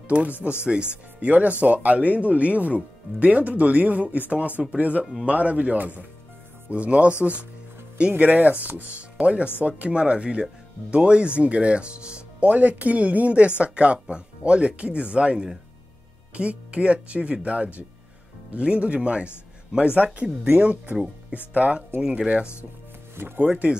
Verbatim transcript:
todos vocês. E olha só, além do livro, dentro do livro está uma surpresa maravilhosa. Os nossos ingressos. Olha só que maravilha, dois ingressos. Olha que linda essa capa. Olha que designer. Que criatividade. Lindo demais. Mas aqui dentro está um ingresso de cortesia.